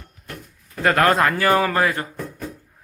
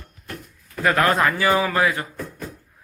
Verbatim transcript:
일단 나와서 안녕 한번 해줘.